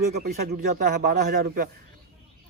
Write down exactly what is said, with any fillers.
का पैसा जुट जाता है बारह हज़ार रुपया।